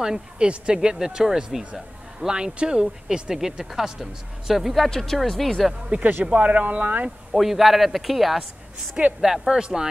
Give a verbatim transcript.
one is to get the tourist visa. Line two is to get to customs. So if you got your tourist visa because you bought it online or you got it at the kiosk, skip that first line.